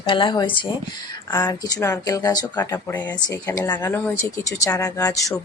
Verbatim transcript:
ফেলা হয়েছে আর কিছু নারকেল গাছও কাটা পড়ে গেছে। এখানে লাগানো হয়েছে কিছু চারা গাছ সবজি